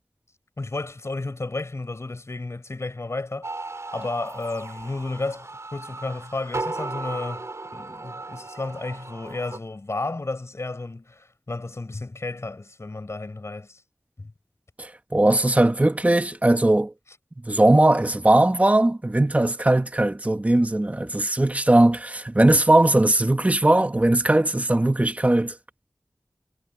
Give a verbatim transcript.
Und ich wollte dich jetzt auch nicht unterbrechen oder so, deswegen erzähl gleich mal weiter. Aber ähm, nur so eine ganz kurze und klare Frage. Ist das dann so eine, ist das Land eigentlich so eher so warm oder ist es eher so ein Land, das so ein bisschen kälter ist, wenn man dahin reist? Boah, es ist halt wirklich, also Sommer ist warm, warm, Winter ist kalt, kalt, so in dem Sinne. Also es ist wirklich dann, wenn es warm ist, dann ist es wirklich warm und wenn es kalt ist, ist es dann wirklich kalt.